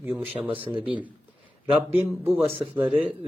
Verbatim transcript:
yumuşamasını bil. Rabbim bu vasıfları